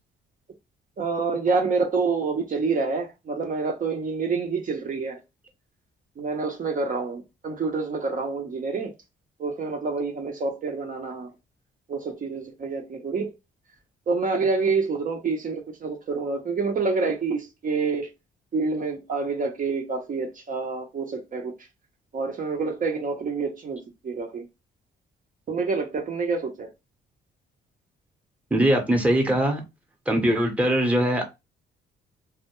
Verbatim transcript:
अ, यार मेरा तो अभी चल ही रहा है। मतलब मेरा तो इंजीनियरिंग ही चल रही है। मैंने उसमें कर रहा हूँ, कंप्यूटर्स में कर रहा हूँ इंजीनियरिंग। तो उसमें मतलब वही हमें सॉफ्टवेयर बनाना, वो सब चीज़ें सिखाई जाती हैं थोड़ी। तो मैं आगे जाके यही सोच रहा हूँ कि इसी में कुछ ना कुछ करूँगा, क्योंकि मेरे को लग रहा है कि इसके फील्ड में आगे जाके काफ़ी अच्छा हो सकता है कुछ। और इसमें मेरे को लगता है कि नौकरी भी अच्छी मिल सकती है काफ़ी। तुम्हें क्या लगता है, तुमने क्या सोचा है? जी आपने सही कहा। कंप्यूटर जो है